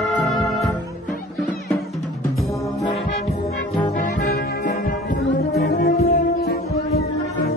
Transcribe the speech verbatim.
(no speech)